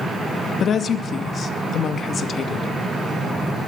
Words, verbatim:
But as you please, the monk hesitated.